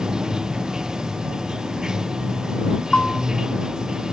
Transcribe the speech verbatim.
(no speech)